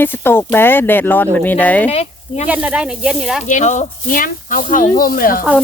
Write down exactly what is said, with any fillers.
สโตกได้แดดร้อนแบบนี้ได้เย็นแล้วได้เนี่ยเย็นอยู่แล้วเย็นเงี้ยเขาเข้าห่มเลย